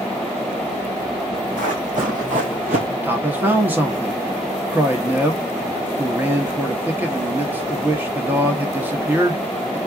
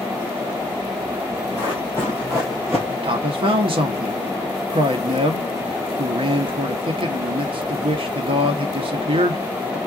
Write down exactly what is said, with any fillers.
"Papa's found something," cried Neb, who ran toward a thicket in the midst of which the dog had disappeared.